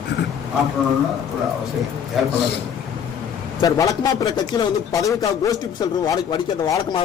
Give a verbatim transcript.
மாற்றணும்னா ஒரு அவசியம் ஏற்பட வேண்டும் சார். வழக்கமா பிற கட்சியில வந்து பதவிக்காக கோஷ்டி செல்ற வடிக்கிற வழக்கமாக